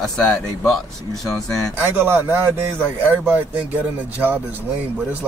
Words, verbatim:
outside they box. You know what I'm saying? I ain't gonna lie, nowadays, like, everybody think getting a job is lame, but it's like,